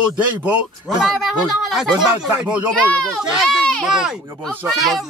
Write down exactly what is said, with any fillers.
Day, bro. Right, right, hold on, hold on. Bro, yo, bro, yo, bro. Yo, bro, yo, bro, shut, bro.